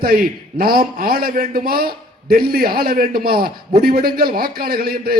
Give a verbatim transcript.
நாம் ஆள வேண்டுமா, டெல்லி ஆள வேண்டுமா, முடிவெடுங்கள் வாக்காளர்கள் என்று